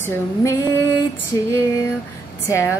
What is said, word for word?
to meet you, tell